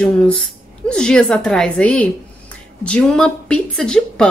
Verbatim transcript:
uns, uns dias atrás aí, de uma pizza de pão.